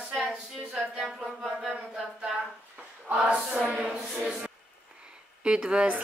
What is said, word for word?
szent szűz a templomban bemutatták. Asszonyunk szűz. Üdvözl